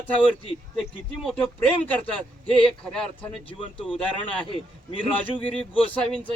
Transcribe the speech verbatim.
रथावरती ते किती मोठं प्रेम करतात हे एक खऱ्या अर्थानं जिवंत उदाहरण आहे. मी राजूगिरी गोसावींचं